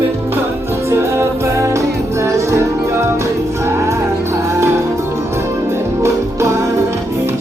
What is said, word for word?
เป็นคนเจอแฟนแต่ฉันก็ไม่ทานเป็นวันวาน